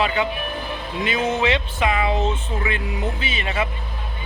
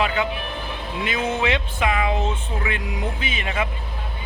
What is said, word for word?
ครับ New Wave Sound สุรินทร์ Movie นะครับ